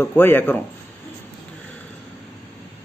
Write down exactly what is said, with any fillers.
को एकरों